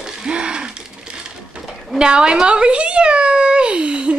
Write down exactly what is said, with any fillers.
Now I'm over here.